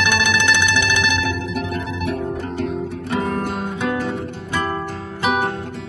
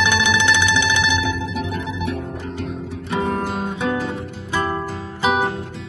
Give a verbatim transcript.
(no speech)